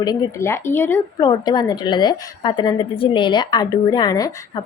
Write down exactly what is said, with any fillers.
ഇവിടെയും കിട്ടില്ല. ഈ ഒരു പ്ലോട്ട് വന്നിട്ടുള്ളത് പത്തനംതിട്ട ജില്ലയിലെ അടൂരാണ്.